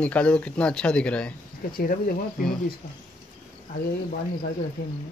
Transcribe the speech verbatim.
निकाले तो कितना अच्छा दिख रहा है। इसका चेहरा भी देखो ना, तीनों पीस का आगे बाल निकाल के रखे हैं।